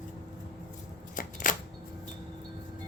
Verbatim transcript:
(no speech)